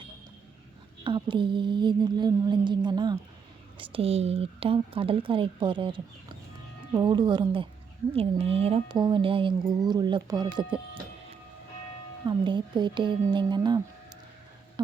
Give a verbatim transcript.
அப்படியே நுழ நுழைஞ்சிங்கன்னா ஸ்ட்ரெயிட்டாக கடற்கரைக்கு போகிற ரோடு வருங்க. இது நேராக போக வேண்டியதாக எங்கள் ஊர் உள்ளே போகிறதுக்கு. அப்படியே போயிட்டே இருந்தீங்கன்னா